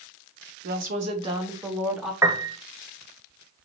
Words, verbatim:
Thus was it done, for Lord